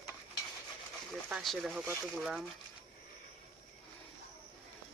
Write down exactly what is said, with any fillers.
যে পাশে দেখো কতগুলো আম।